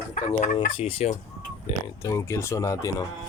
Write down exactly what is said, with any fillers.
ang kanyang sisyo. Ito yung kilso natin, oh.